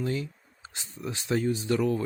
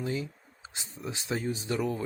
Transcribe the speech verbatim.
Вони стають здорові.